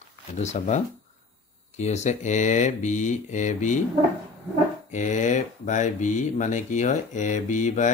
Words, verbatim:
এইটো চাবা কি হৈছে a b a b a by b মানে কি হয় a b by